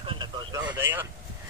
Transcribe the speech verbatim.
Con the Coast Valley,